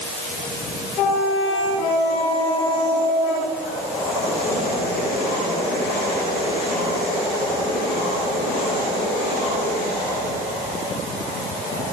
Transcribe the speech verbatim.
(no speech)